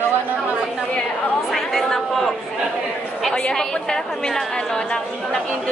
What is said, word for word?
Gawa na excited na po. Oh, yeah, papunta na kami ng ano, ng ng